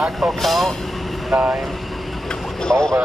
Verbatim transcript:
Axle count, nine, over.